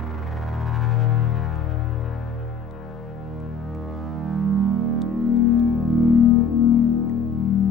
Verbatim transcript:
(no speech)